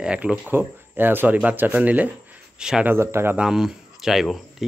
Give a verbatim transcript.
এক লক্ষ সরি বাচ্চাটা নিলে ষাট হাজার টাকা দাম চাইবো। ঠিক